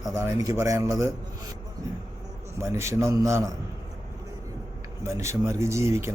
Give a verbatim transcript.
അതാണ് എനിക്ക് പറയാനുള്ളത്. മനുഷ്യനൊന്നാണ്, മനുഷ്യന്മാർക്ക് ജീവിക്കണം.